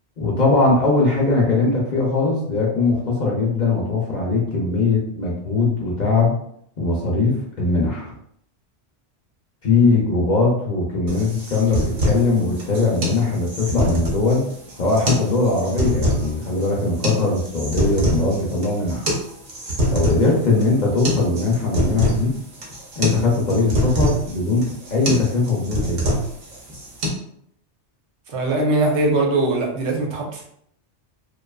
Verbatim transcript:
وطبعا اول حاجه انا كلمتك فيها خالص دي هتكون مختصره جدا وتوفر عليك كميه مجهود وتعب ومصاريف المنح. في جروبات وكوميونيتيز كامله بتتكلم وبتتابع المنح اللي بتطلع من الدول، سواء حتى الدول العربيه. يعني خلي بالك ان قطر، السعوديه، الامارات بيطلعوا منح. لو قدرت ان انت توصل لمنحه من المنح دي، انت خدت طريق السفر بدون اي تكلفه وبدون تكلفه. فلا المنح ديت برضه لا، دي لازم تتحط